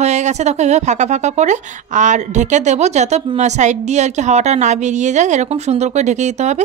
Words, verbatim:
হয়ে গেছে দেখো এইভাবে ফাঁকা ফাঁকা করে, আর ঢেকে দেবো যাতে সাইড দিয়ে আর কি হাওয়াটা না বেরিয়ে যায়, এরকম সুন্দর করে ঢেকে দিতে হবে।